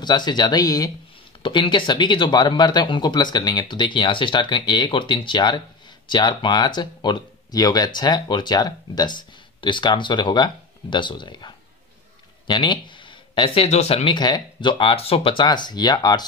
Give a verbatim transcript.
पचास से ज्यादा ही है, तो इनके सभी की जो बारंबारता है उनको प्लस कर लेंगे। तो देखिए यहाँ से स्टार्ट करेंगे, एक और तीन चार, चार पांच और ये हो गया छह और चार दस, तो इसका आंसर होगा दस हो जाएगा। यानी ऐसे जो श्रमिक है जो आठ सौ पचास या आठ